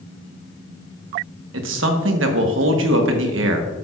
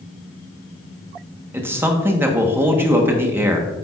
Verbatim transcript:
It's something that will hold you up in the air.